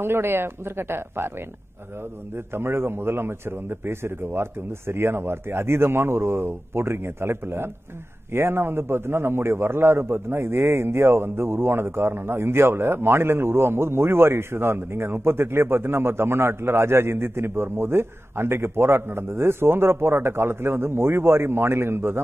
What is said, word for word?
உங்களுடைய முதற்கட்ட பார்வை என்ன? அதாவது வந்து தமிழக முதலமைச்சர் வந்து பேசியிருக்க வார்த்தை வந்து சரியான வார்த்தை, அதீதமான ஒரு போட்டிருக்கீங்க தலைப்புல. ஏன்னா வந்து பாத்தீங்கன்னா நம்முடைய வரலாறு பாத்தீங்கன்னா இதே இந்தியாவை வந்து உருவானது காரணம்னா இந்தியாவில் மாநிலங்கள் உருவாகும் போது மொழிவாரி இஷ்யூ தான் இருந்தது. நீங்க முப்பத்தி எட்டுலயே பாத்தீங்கன்னா நம்ம தமிழ்நாட்டில் ராஜாஜி இந்தி திணிப்பு வரும்போது அன்றைக்கு போராட்டம் நடந்தது. சுதந்திர போராட்ட காலத்திலே வந்து மொழிவாரி மாநிலம் என்பதுதான்